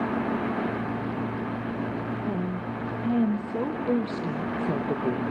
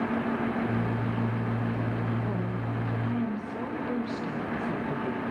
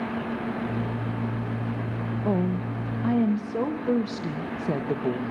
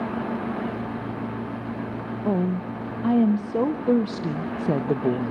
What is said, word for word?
"Oh, I am so thirsty," said the bee.